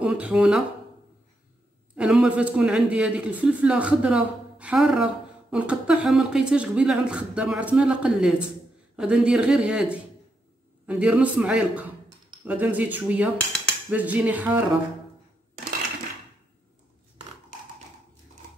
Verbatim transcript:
ومطحونه. انا مره فتكون عندي هذيك الفلفله خضراء حاره ونقطعها، ما لقيتهاش قبيله عند الخضار، ما عرفت مالها قلات. غادا ندير غير هذه، ندير نص معلقه، غادا نزيد شويه باش تجيني حاره.